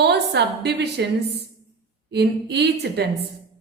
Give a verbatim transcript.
four subdivisions in each tens.